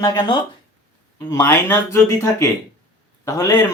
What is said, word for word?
না কেন মাইনাস যদি থাকে তাহলে